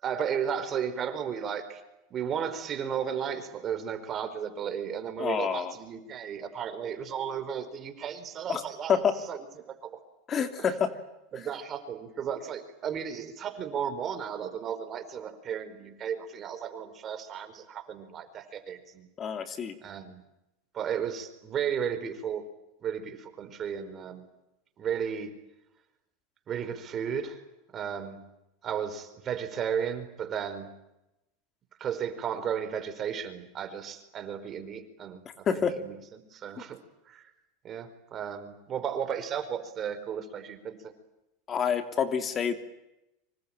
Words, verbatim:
uh, but it was absolutely incredible. We like we wanted to see the Northern Lights, but there was no cloud visibility. And then when we got back to the U K, apparently it was all over the U K instead. I was like, that is so typical that that happened, because that's like, I mean, it's happening more and more now that the Northern Lights are appearing in the U K. But I think that was like one of the first times it happened in like decades. And, oh, I see. Um, but it was really, really beautiful, really beautiful country, and um, really, really good food. Um, I was vegetarian, but then because they can't grow any vegetation, I just ended up eating meat, and I've been eating meat since. So, yeah. Um, what about what about yourself? What's the coolest place you've been to? I'd probably say